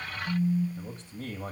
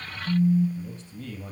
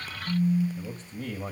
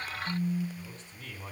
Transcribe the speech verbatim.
It looks to me like